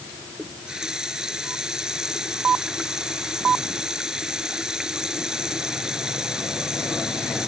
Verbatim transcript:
(no speech)